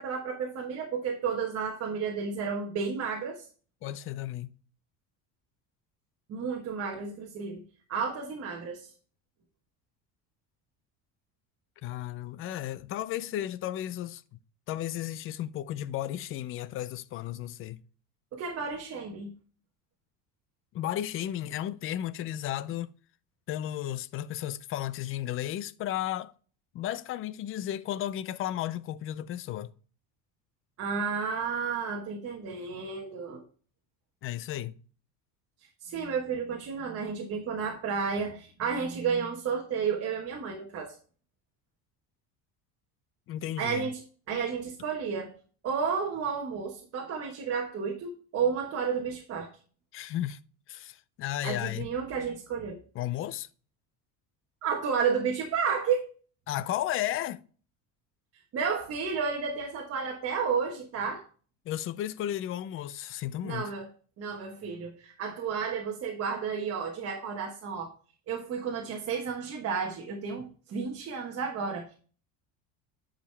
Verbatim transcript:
pela própria família, porque todas na família deles eram bem magras, Pode ser também. muito magras, inclusive, altas e magras. Cara, é, talvez seja, talvez os, talvez existisse um pouco de body shaming atrás dos panos, não sei. O que é body shaming? Body shaming é um termo utilizado pelos, pelas pessoas que falam antes de inglês para basicamente dizer quando alguém quer falar mal de um corpo de outra pessoa. Ah, tô entendendo. É isso aí. Sim, meu filho, continuando, a gente brincou na praia, a gente ganhou um sorteio, eu e minha mãe, no caso. Aí a Entendi. gente, aí a gente escolhia ou um almoço totalmente gratuito ou uma toalha do Beach Park. Ai, ai. Adivinha o que a gente escolheu? O almoço? A toalha do Beach Park. Ah, qual é? Meu filho, eu ainda tenho essa toalha até hoje, tá? Eu super escolheria o almoço, sinto Não, muito. meu, não, meu filho. A toalha você guarda aí, ó, de recordação, ó. Eu fui quando eu tinha seis anos de idade. Eu tenho vinte anos agora.